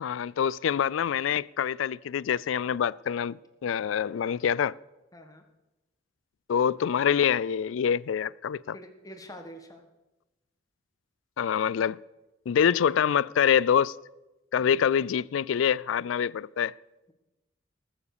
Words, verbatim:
हाँ, तो उसके बाद ना मैंने एक कविता लिखी थी, जैसे ही हमने बात करना अ, मन किया था। हाँ हाँ। तो तुम्हारे लिए है ये ये है यार कविता। इर, इरशाद इरशाद। हाँ, मतलब दिल छोटा मत करे दोस्त, कभी कभी जीतने के लिए हारना भी पड़ता है।